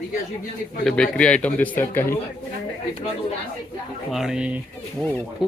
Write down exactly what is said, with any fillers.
इकडे bakery item दिसतात काही आणि हो खूप